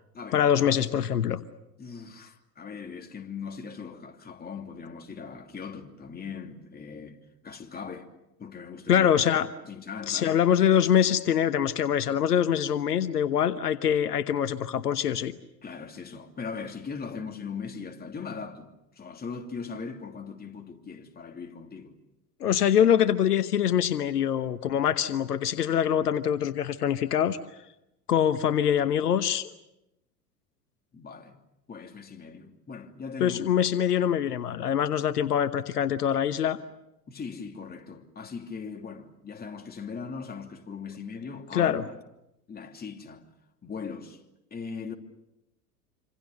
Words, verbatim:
A ver, para dos meses, por ejemplo. uf, a ver, es que no sería solo Ja- Japón, podríamos ir a Kioto también, eh, Kasukabe, porque me gustaría Claro, o ver sea, Shin-Chan, si ¿sabes? hablamos de dos meses, tiene, tenemos que, hombre, si hablamos de dos meses o un mes, da igual, hay que, hay que moverse por Japón, sí o sí. Claro, es eso. Pero a ver, si quieres lo hacemos en un mes y ya está. Yo me adapto. So- solo quiero saber por cuánto tiempo tú quieres para yo ir contigo. O sea, yo lo que te podría decir es mes y medio como máximo, porque sí que es verdad que luego también tengo otros viajes planificados con familia y amigos. Vale, pues mes y medio. Bueno, ya Pues tenemos. un mes y medio no me viene mal. Además nos da tiempo a ver prácticamente toda la isla. Sí, sí, correcto. Así que, bueno, ya sabemos que es en verano, sabemos que es por un mes y medio. Claro. Ahora, la chicha, vuelos. Eh,